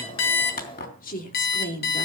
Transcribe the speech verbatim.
she exclaimed